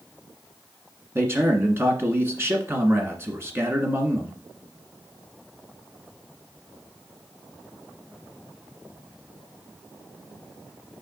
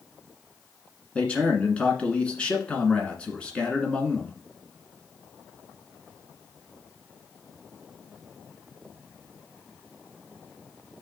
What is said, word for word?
They turned and talked to Leif's ship comrades who were scattered among them.